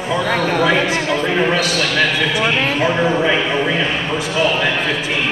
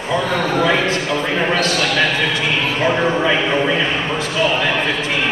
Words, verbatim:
Carter Wright, Arena Wrestling, Mat fifteen. Carter Wright, Arena, first call, Mat fifteen.